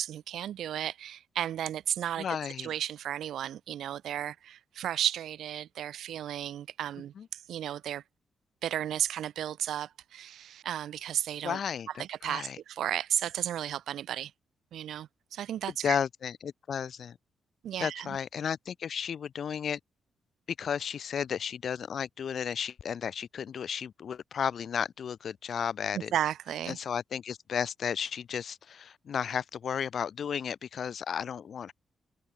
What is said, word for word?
who can do it, and then it's not a good Right. situation for anyone. You know, they're frustrated, they're feeling, um, Mhm. you know, their bitterness kind of builds up um, because they don't Right, have the that's right. capacity for it. So it doesn't really help anybody, you know? So I think It that's great. doesn't, it doesn't. Yeah. That's right, and I think if she were doing it because she said that she doesn't like doing it and she and that she couldn't do it, she would probably not do a good job at it. And Exactly. so I think it's best that she just not have to worry about doing it because I don't want